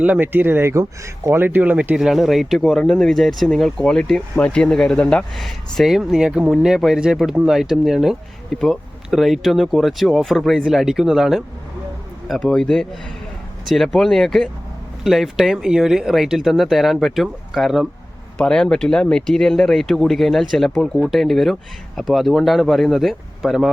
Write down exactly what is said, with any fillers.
നല്ല മെറ്റീരിയൽ ആയിരിക്കും, ക്വാളിറ്റിയുള്ള മെറ്റീരിയലാണ്. റേറ്റ് കുറഞ്ഞെന്ന് വിചാരിച്ച് നിങ്ങൾ ക്വാളിറ്റി മാറ്റിയെന്ന് കരുതണ്ട. സെയിം നിങ്ങൾക്ക് മുന്നേ പരിചയപ്പെടുത്തുന്ന ഐറ്റം തന്നെയാണ്. ഇപ്പോൾ റേറ്റ് ഒന്ന് കുറച്ച് ഓഫർ പ്രൈസിൽ അടിക്കുന്നതാണ്. അപ്പോൾ ഇത് ചിലപ്പോൾ നിങ്ങൾക്ക് ലൈഫ് ടൈം ഈ ഒരു റേറ്റിൽ തന്നെ തരാൻ പറ്റും. കാരണം പറയാൻ പറ്റില്ല, മെറ്റീരിയലിൻ്റെ റേറ്റ് കൂടിക്കഴിഞ്ഞാൽ ചിലപ്പോൾ കൂട്ടേണ്ടി വരും. അപ്പോൾ അതുകൊണ്ടാണ് പറയുന്നത് പരമാവധി